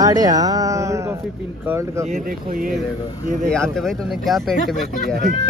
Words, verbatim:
अरे हाँ cold coffee P, cold coffee. ये देखो ये देखो ये देखो आते भाई तुमने क्या पेंट में किया है।